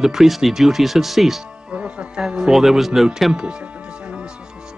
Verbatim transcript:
The priestly duties had ceased, for there was no temple.